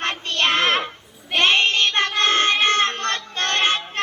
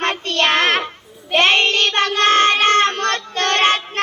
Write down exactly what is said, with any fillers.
ಮತಿಯ ಬೆಳ್ಳಿ ಬಂಗಾರ ಮುತ್ತು ರತ್ನ